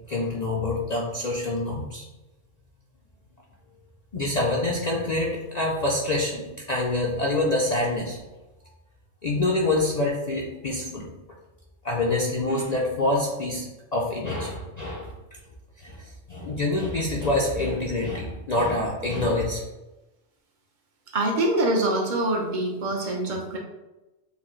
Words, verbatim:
came to know about the social norms. This awareness can create a frustration, anger, or even the sadness. Ignoring one's world feel peaceful. Awareness removes that false peace of image. Genuine peace requires integrity, not uh, ignorance. I think there is also a deeper sense of